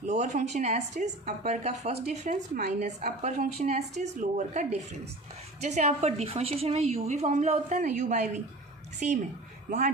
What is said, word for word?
Lower function as it is, अपर का first difference minus upper function as it is, lower का difference. जैसे आपका differentiation में you we formula होता है ना, यू बाई वी, सी में वहाँ